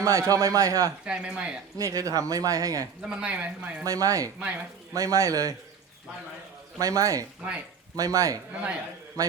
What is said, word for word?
ไม่ชอบไม่ไหม้ค่ะใช่ไม่ไหม้อ่ะนี่เขาจะทำไม่ไหม้ให้ไงแล้วมันไหม้ไหมไหม้ไม่ไหม้ไหม้ไหมไม่ไหม้เลยไม่ไหม้ไม่ไหม้ไม่ไหม้ไม่ไหม้ไม่ไหม้